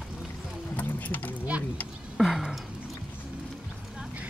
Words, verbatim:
You should be worried.